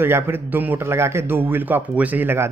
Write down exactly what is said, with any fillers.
तो या फिर दो मोटर लगा के दो व्हील को आप वैसे ही लगा